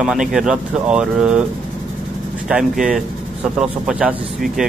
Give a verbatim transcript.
जमाने के रथ और उस टाइम के सत्रह सौ पचास ईस्वी के